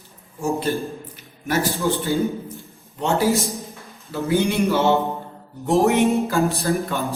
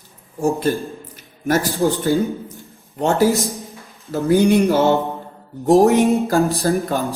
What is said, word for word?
Okay, next question. What is the meaning of going concern concept?